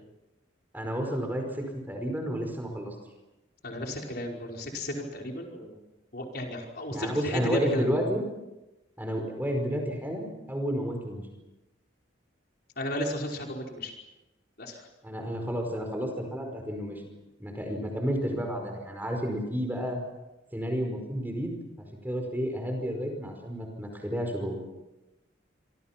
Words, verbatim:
انا واصل لغايه ستة تقريبا ولسه ما خلصتش. انا نفس الكلام برضه ستة سبعة تقريبا و... يعني وصلت يعني بص لحد انا واقف ليفل دلوقتي انا واقف دلوقتي حالا اول ما مايكل مشي. انا بقى لسه وصلتش لحد مايكل مشي للاسف. انا انا خلاص انا خلصت الحلقه بتاعت انه مشي ما, ك... ما كملتش بقى بعدها. يعني عارف ان في بقى سيناريو المفروض جديد، عشان كده قلت ايه اهدي الريتم عشان ما ما تخدعش جوه.